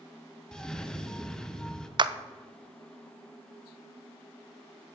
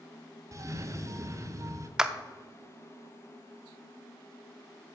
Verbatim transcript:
(no speech)